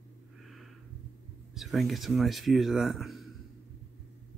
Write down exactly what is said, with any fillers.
See if I can get some nice views of that.